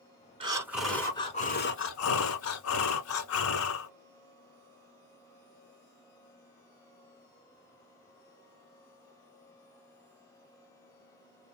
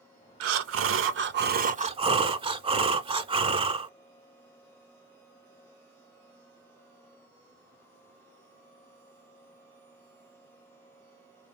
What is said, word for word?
(no speech)